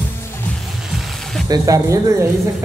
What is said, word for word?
Te está riendo y ahí se